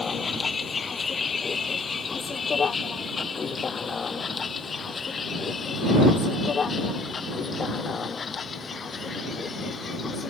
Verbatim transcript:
(no speech)